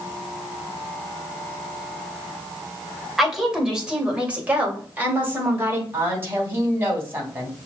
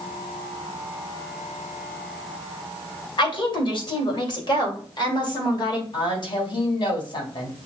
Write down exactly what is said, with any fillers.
I can't understand what makes it go, unless someone got in. Until he knows something.